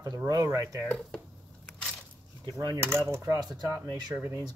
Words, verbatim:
for the row right there. You can run your level across the top, make sure everything's